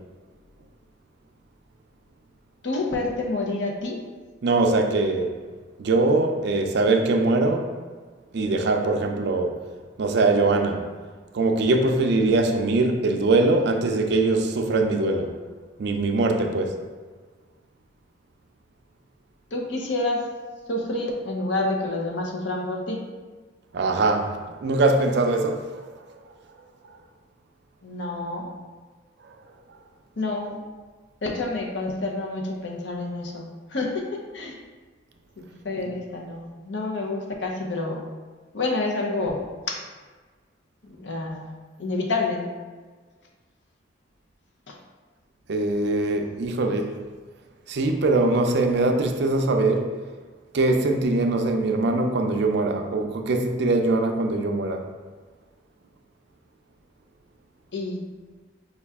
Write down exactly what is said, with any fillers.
Tú verte morir a ti. No, o sea que yo eh, saber que muero y dejar, por ejemplo, no sé, a Giovanna. Como que yo preferiría asumir el duelo antes de que ellos sufran mi duelo. Mi, mi muerte, pues. Tú quisieras sufrir en lugar de que los demás sufran por ti. Ajá. ¿Nunca has pensado eso? No, no. De hecho, me consterna mucho pensar en eso. Sí, feminista no. No me gusta casi, pero bueno, es algo ah, inevitable. Eh, híjole. Sí, pero no sé, me da tristeza saber qué sentiría, no sé, mi hermano cuando yo muera. O qué sentiría Joana cuando yo muera. Y